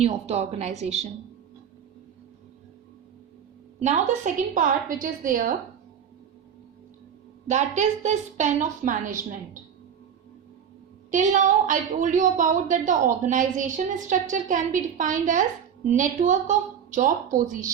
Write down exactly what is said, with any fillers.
of the organization. Now the second part which is there, that is the span of management. Till now I told you about that the organization structure can be defined as network of job positions